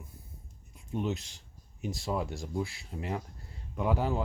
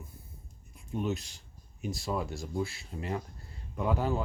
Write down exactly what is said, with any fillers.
loose inside. There's a bush amount, but I don't like